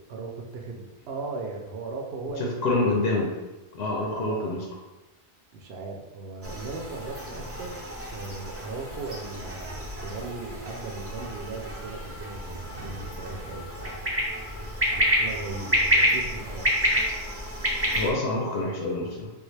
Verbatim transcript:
اراوخو اتاخد اه يعني هو اراوخو هو شاف اللي الكرة من قدامه. اه اروخو هو كان اه ماسكه. مش عارف هو اللي انا اتلخبطت اكتر. آه، اراوخو ولا برتغالي عدى بالظبط ولعب الكوره في الجون الاتنين تلاته يعني. مشكله غريبه هو جسمه اه. هو اصلا اروخو كان وحش قوي الماتش ده.